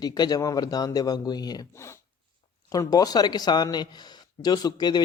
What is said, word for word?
ਠੀਕ ਹੈ, ਜਮਾਂ ਵਰਦਾਨ ਦੇ ਵਾਂਗੂ ਹੀ ਹੈ। ਹੁਣ ਬਹੁਤ ਸਾਰੇ ਕਿਸਾਨ ਨੇ ਜੋ ਸੁੱਕੇ ਦੇ